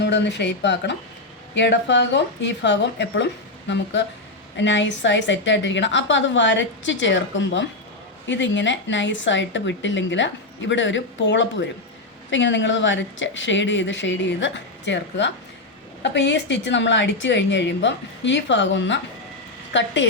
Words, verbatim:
ഇവിടെ ഒന്ന് ഷേപ്പ് ആക്കണം. ഇടഭാഗവും ഈ ഭാഗവും എപ്പോഴും നമുക്ക് നൈസായി സെറ്റായിട്ടിരിക്കണം. അപ്പോൾ അത് വരച്ച് ചേർക്കുമ്പം ഇതിങ്ങനെ നൈസായിട്ട് വിട്ടില്ലെങ്കിൽ ഇവിടെ ഒരു പോളപ്പ് വരും. അപ്പോൾ ഇങ്ങനെ നിങ്ങളത് വരച്ച് ഷെയ്ഡ് ചെയ്ത് ഷെയ്ഡ് ചെയ്ത് ചേർക്കുക. അപ്പോൾ ഈ സ്റ്റിച്ച് നമ്മൾ അടിച്ചു കഴിഞ്ഞ് കഴിയുമ്പം ഈ ഭാഗം ഒന്ന് കട്ട് ചെയ്ത്